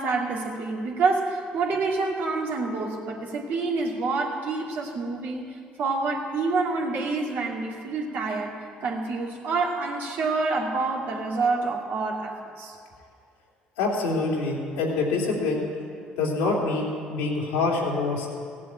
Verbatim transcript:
self-discipline, because motivation comes and goes, but discipline is what keeps us moving forward even on days when we feel tired, confused, or unsure about the result of our efforts. Absolutely, and the discipline does not mean being harsh on ourselves.